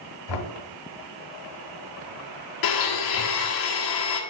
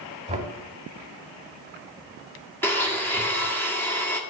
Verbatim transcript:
(no speech)